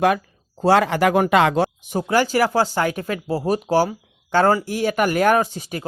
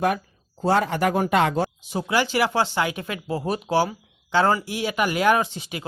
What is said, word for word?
এবাৰ খোৱাৰ আধা ঘণ্টা আগত চুক্ৰাল চিৰাপৰ ছাইড ইফেক্ট বহুত কম, কাৰণ ই এটা লেয়াৰৰ সৃষ্টি কৰে।